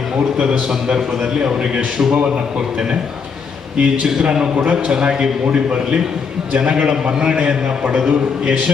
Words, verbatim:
ಮುಹೂರ್ತದ ಸಂದರ್ಭದಲ್ಲಿ ಅವರಿಗೆ ಶುಭವನ್ನು ಕೋರ್ತೇನೆ. ಈ ಚಿತ್ರನೂ ಕೂಡ ಚೆನ್ನಾಗಿ ಮೂಡಿ ಬರಲಿ, ಜನಗಳ ಮನ್ನಣೆಯನ್ನು ಪಡೆದು ಯಶ